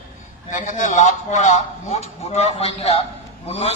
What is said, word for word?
তেখেতে লাভ কৰা মুঠ ভোটৰ সংখ্যা ঊনৈশ